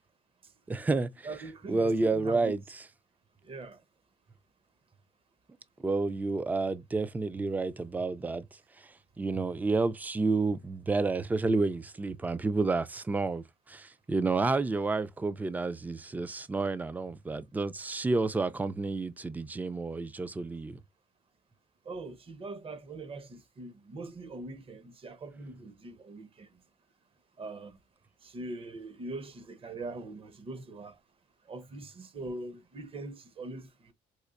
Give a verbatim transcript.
That increase the Well, you are sleeping right. habits. Yeah. Well, you are definitely right about that. You know, it helps you better, especially when you sleep and people that snore. You know, how's your wife coping as she's just snoring and all of that? Does she also accompany you to the gym or is just only you? Oh, she does that whenever she's free, mostly on weekends. She accompanies me to the gym on weekends. Uh, she, you know, she's a career woman. She goes to her office, so weekends she's always free.